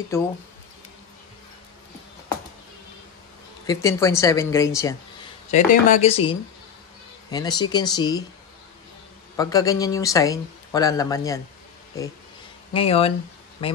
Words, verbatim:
to fifteen point seven grains yan. So, ito yung magazine. And as you can see, pagka ganyan yung sign, walang laman yan. Okay? Ngayon,